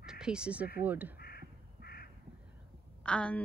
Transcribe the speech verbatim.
pieces of wood, and